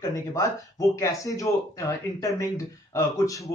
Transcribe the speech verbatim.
करने के बाद वो कैसे जो इंटरमिंग्ड कुछ वो